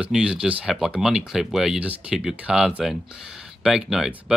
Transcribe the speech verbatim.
News just have like a money clip where you just keep your cards and banknotes. But